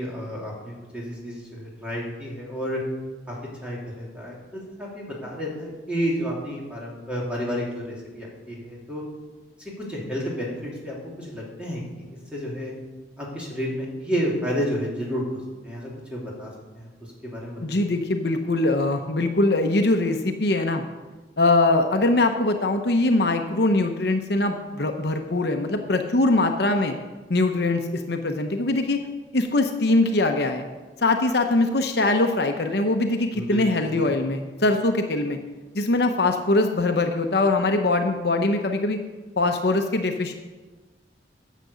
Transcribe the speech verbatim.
अ, आपने कुछ ऐसी चीज़ जो है ट्राई की है और काफ़ी अच्छा एक रहता है। तो जैसे आप ये बता रहे थे कि जो आपने ये पारम अ, पारिवारिक जो रेसिपी आपकी है, तो इसके कुछ हेल्थ बेनिफिट्स भी आपको कुछ लगते हैं कि इससे जो है आपके शरीर में ये फ़ायदे जो है ज़रूर हो सकते हैं? ऐसा कुछ बता सकते हैं आप, तो उसके बारे में जी, बताइए? देखिए बिल्कुल अ, बिल्कुल ये जो रेसिपी है ना अ, अगर मैं आपको बताऊँ तो ये माइक्रो न्यूट्रिएंट से ना भ्र भरपूर है मतलब प्रचुर मात्रा में न्यूट्रिएंट्स इसमें प्रेज़ेंट है क्योंकि देखिए इसको स्टीम किया गया है। साथ ही साथ हम इसको शैलो फ्राई कर रहे हैं, वो भी देखिए कितने बिल्कुल। हेल्दी ऑयल में, सरसों के तेल में, जिसमें ना फास्फोरस भर-भर के होता है और हमारी बॉड बॉडी में कभी-कभी फास्फोरस की डेफिश